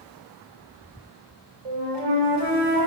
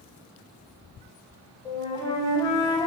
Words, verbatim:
(no speech)